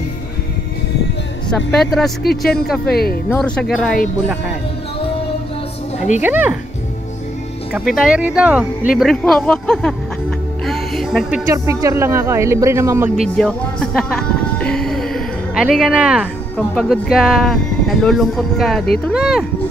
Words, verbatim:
sa Petra's Kitchen Cafe, Norsagaray, Bulacan. Halika na. Kape tayo rito. Libre mo ako. Nagpicture-picture lang ako. Eh, libre namang mag-video. Halika na. Kung pagod ka, nalulungkot ka, dito na.